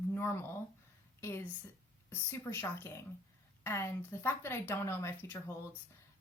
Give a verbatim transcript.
normal is super shocking. And the fact that I don't know what my future holds